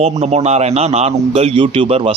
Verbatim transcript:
ஓம் நமோ நாராயணா. நான் உங்கள் யூடியூபர் வசந்த்.